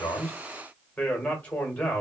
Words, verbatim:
They are not torn down